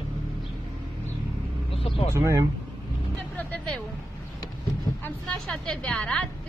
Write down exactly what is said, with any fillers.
Nu se poate. Mulțumim. Pro T V-ul. Am sunat și la T V Arad.